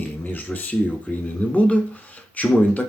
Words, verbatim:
між Росією і Україною не буде. Чому він так